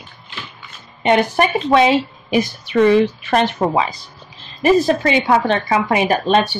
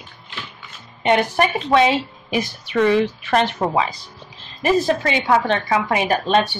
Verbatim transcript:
Now the second way is through TransferWise. This is a pretty popular company that lets you